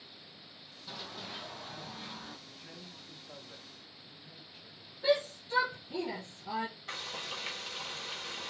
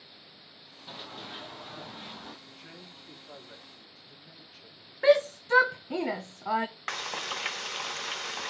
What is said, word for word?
Mister Penis. Uh